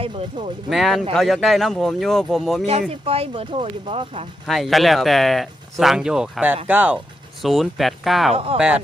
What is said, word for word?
เบอร์โทรแม่นเขาอยากได้น้ำผมอยู่ผมบ่มีเจ้าสิปล่อยเบอร์โทรอยู่บ่ค่ะให้ก็แล้วแต่สร้างโยกครับแปดเก้า ศูนย์ แปด เก้า แปด